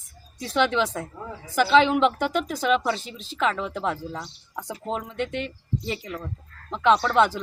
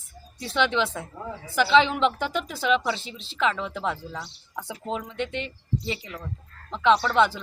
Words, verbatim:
तिसरा दिवस आहे. सकाळी येऊन बघतात तर ते सगळं फरशी बिरशी काढलं होतं बाजूला, असं खोलमध्ये ते हे केलं होतं. मग कापड बाजूला